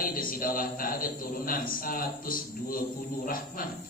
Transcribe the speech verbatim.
Di sidalah tak ada turunan seratus dua puluh rahmat.